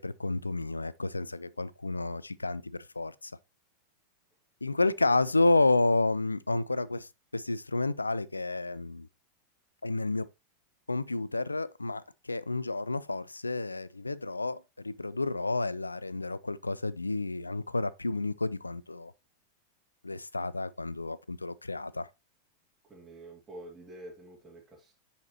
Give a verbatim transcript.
per conto mio, ecco, senza che qualcuno ci canti per forza. In quel caso mh, ho ancora quest- questo strumentale che mh, è nel mio computer, ma che un giorno forse rivedrò, riprodurrò e la renderò qualcosa di ancora più unico di quanto l'è stata quando appunto l'ho creata. Quindi un po' di idee tenute nel, cas-